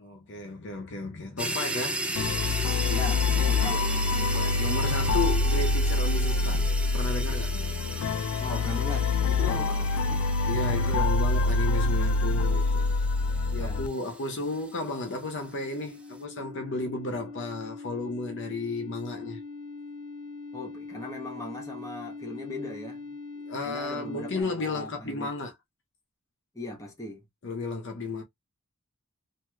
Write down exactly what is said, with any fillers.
Oke, oke, oke, oke. Top lima ya? Ya, nomor satu, Play Teacher Onizuka. Pernah dengar nggak? Oh, pernah dengar. Itu lama. Iya, itu lama banget anime sembilan puluh. Ya, aku aku suka banget. Aku sampai ini, aku sampai beli beberapa volume dari manganya. Oh, karena memang manga sama filmnya beda ya? Uh, mungkin lebih lengkap di manga. Iya, pasti. Lebih lengkap di manga.